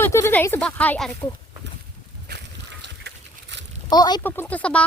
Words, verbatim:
Ito na tayo sa bahay, are ko. O ay papunta sa bahay.